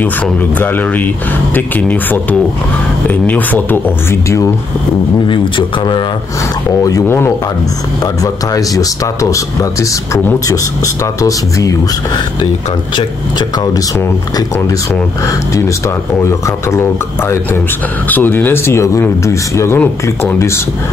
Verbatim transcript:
from your gallery, take a new photo, a new photo or video, maybe with your camera, or you want to ad advertise your status, that is promote your status views, then you can check check out this one, click on this one. Do you understand? Or your catalog items. So the next thing you're going to do is you're going to click on this